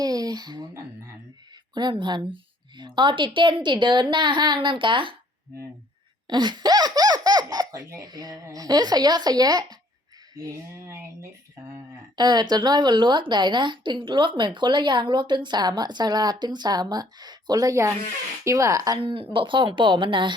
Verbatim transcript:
หมูนั่นหันหมูนั่นหันอ๋อติเต้นติเดินหน้าห้างนั่นกะอืมขยะเออขยะขยะเออตัวน้อยมันลวกได้นะตึงลวกเหมือนคนละอย่างลวกถึงสามอะสลัดถึงสามอะคนละอย่างอีว่าอันบ่พ่องป่อมันนะ